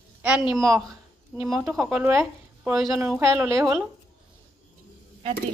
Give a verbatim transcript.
এয়া নিমখ নিমখটো সকলোৰে প্ৰয়োজন অনুসাৰে ল'লেই হ'ল